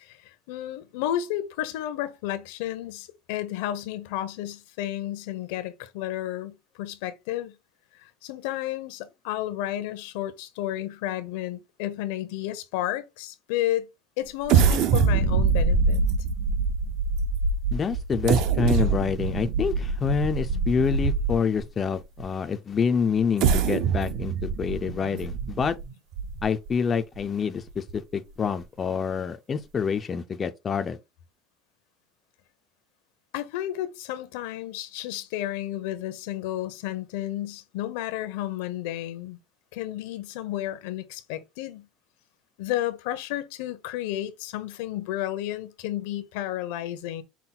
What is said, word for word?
Mm, mostly personal reflections. It helps me process things and get a clearer perspective. Sometimes I'll write a short story fragment if an idea sparks, but it's mostly for my own benefit. That's the best kind of writing. I think when it's purely for yourself, uh, it's been meaning to get back into creative writing. But I feel like I need a specific prompt or inspiration to get started. I find that sometimes just staring with a single sentence, no matter how mundane, can lead somewhere unexpected. The pressure to create something brilliant can be paralyzing.